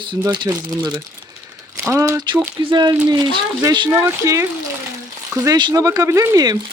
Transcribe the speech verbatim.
Üstünde açarız bunları. Aa çok güzelmiş. Aa, Kuzey şuna bakayım. Kuzey şuna bakabilir miyim?